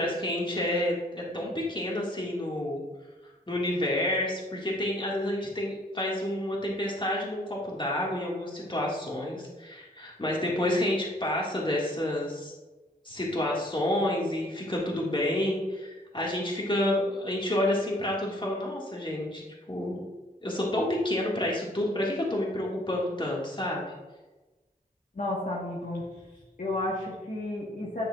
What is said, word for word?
Parece que a gente é é tão pequeno, assim, no no universo, porque tem às vezes a gente tem faz uma tempestade num copo d'água em algumas situações, mas depois que a gente passa dessas situações e fica tudo bem, a gente fica a gente olha, assim, pra tudo e fala: "Nossa, gente, tipo, eu sou tão pequeno pra isso tudo, pra que que eu tô me preocupando tanto?", sabe? Nossa, amigo, eu acho que isso é